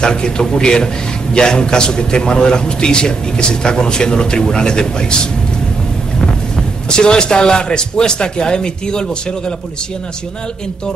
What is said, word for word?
que esto ocurriera, ya es un caso que está en manos de la justicia y que se está conociendo en los tribunales del país. Ha sido esta la respuesta que ha emitido el vocero de la Policía Nacional en torno